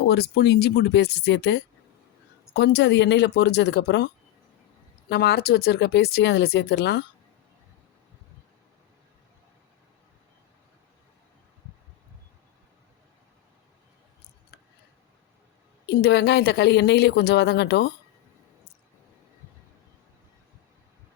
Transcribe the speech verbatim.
ஒரு ஸ்பூன் இஞ்சி பூண்டு பேஸ்ட்டு சேர்த்து கொஞ்சம் அது எண்ணெயில் பொரிஞ்சதுக்கப்புறம் நம்ம அரைச்சி வச்சுருக்க பேஸ்ட்டையும் அதில் சேர்த்துடலாம். இந்த வெங்காயம் தக்காளி எண்ணெயிலே கொஞ்சம் வதங்கட்டும்.